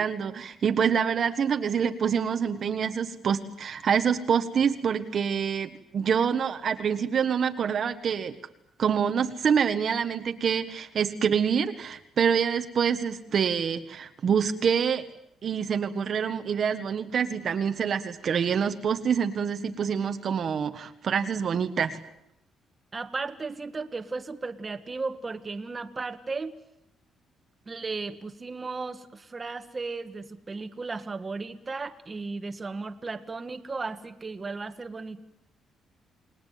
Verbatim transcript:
Y pues la verdad siento que sí le pusimos empeño a esos post, a esos postis porque yo no, al principio no me acordaba que como no se me venía a la mente qué escribir, pero ya después este busqué y se me ocurrieron ideas bonitas y también se las escribí en los postis, entonces sí pusimos como frases bonitas. Aparte, siento que fue súper creativo porque en una parte le pusimos frases de su película favorita y de su amor platónico, así que igual va a ser bonito.